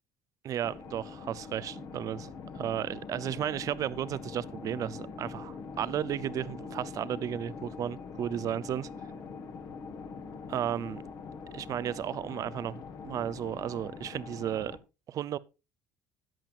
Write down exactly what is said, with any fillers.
Ja, doch, hast recht damit. Äh, also ich meine, ich glaube, wir haben grundsätzlich das Problem, dass einfach alle legendären, fast alle legendären Pokémon cool designt sind. Ähm, ich meine jetzt auch, um einfach noch mal so, also ich finde diese Hunde